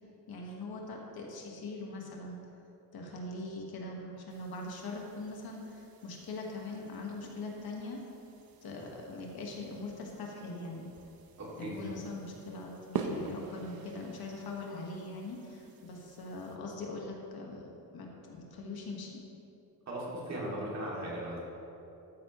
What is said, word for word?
يعني هو ت تشيلي له مثلًا، تخلّيه كده عشان لو بعد الشر تكون مثلًا مشكلة كمان عنده مشكلة تانية، ت ما يبقاش الأمور تستفحل يعني، تكون مثلًا مشكلة يعني أكبر من كده، أنا مش عايزة أفوّل عليه يعني، بس قصدي أقول لك ما ت ما تخلّيهوش يمشي. خلاص بُصّي، أنا هاقول لِك أنا على حاجة بقى.